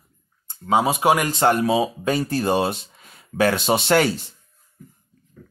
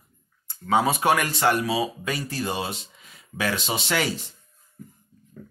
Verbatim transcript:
Vamos con el Salmo veintidós, verso seis.